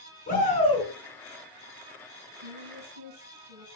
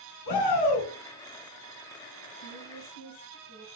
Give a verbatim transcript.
Woo!